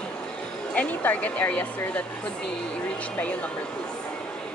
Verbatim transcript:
Any target area, sir, that could be reached by you number two?